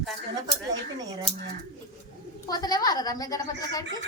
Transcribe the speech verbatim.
పోతలేవారా రమ్య గణపతుల కాడికి